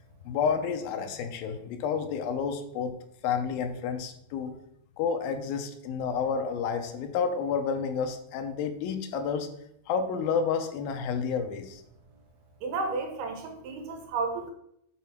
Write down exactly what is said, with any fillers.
Boundaries are essential because they allows both family and friends to coexist in the- our lives without overwhelming us, and they teach others how to love us in a healthier ways. In a way, friendship teaches how to